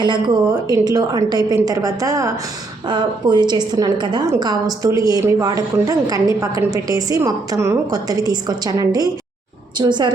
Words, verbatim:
ఎలాగో ఇంట్లో అంట అయిపోయిన తర్వాత పూజ చేస్తున్నాను కదా, ఇంకా ఆ వస్తువులు ఏమీ వాడకుండా ఇంకా అన్నీ పక్కన పెట్టేసి మొత్తం కొత్తవి తీసుకొచ్చానండి. చూసారు